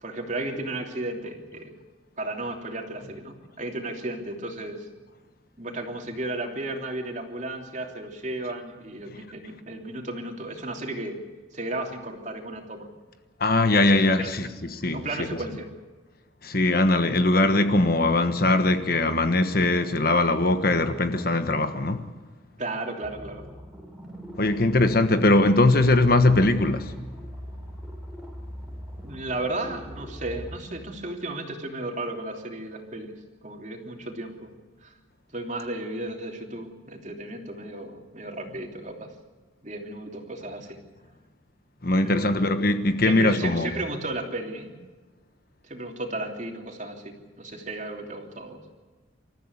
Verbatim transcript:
por ejemplo, alguien tiene un accidente, eh, para no spoilearte la serie, ¿no? Alguien tiene un accidente, entonces muestra cómo se quiebra la pierna, viene la ambulancia, se lo llevan, y el, el, el minuto a minuto. Es una serie que se graba sin cortar, es una toma. Ah, ya, ya, ya, sí, sí, sí. Un plano sí, de secuencia. Sí, ándale, en lugar de como avanzar, de que amanece, se lava la boca y de repente está en el trabajo, ¿no? Claro, claro, claro. Oye, qué interesante, pero entonces eres más de películas. La verdad, no sé, no sé, no sé, últimamente estoy medio raro con la serie y las pelis, como que es mucho tiempo. Soy más de videos de YouTube, entretenimiento medio, medio rapidito, capaz, diez minutos, cosas así. Muy interesante, pero ¿y, y qué siempre, miras siempre, como...? Siempre me gustó las pelis, siempre me gustó Tarantino, cosas así, no sé si hay algo que te ha gustado.